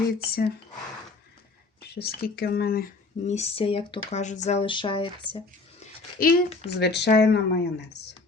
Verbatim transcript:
Дивіться, що скільки в мене місця, як то кажуть, залишається. І, звичайно, майонез.